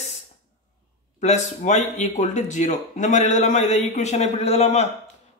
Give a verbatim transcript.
plus y equal to zero. இந்த மாதிரி எழுதலாமா? இதை ஈக்குவேஷன் எப்படி எழுதலாமா?